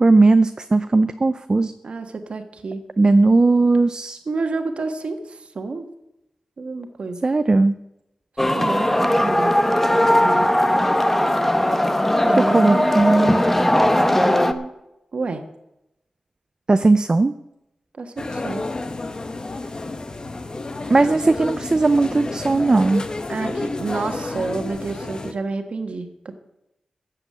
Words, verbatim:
Por menos, que senão fica muito confuso. Ah, você tá aqui. Menus... O meu jogo tá sem som. Uma coisa. Sério? Tô colocando... Ué. Tá sem som? Tá sem som. Mas esse aqui não precisa muito de som, não. Ah, nossa, eu obedeci, já me arrependi.